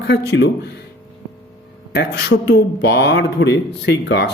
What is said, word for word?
খাচ্ছিল একশত বার ধরে সেই গাছ